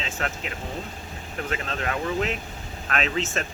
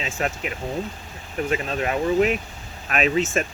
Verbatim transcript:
I still had to get home. It was like another hour away. I reset